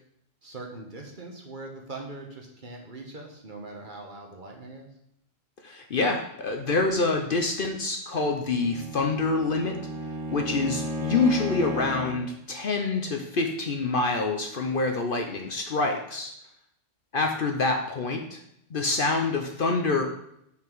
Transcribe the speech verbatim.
certain distance where the thunder just can't reach us, no matter how loud the lightning is? Yeah, uh, there's a distance called the thunder limit, which is usually around ten to fifteen miles from where the lightning strikes. After that point, the sound of thunder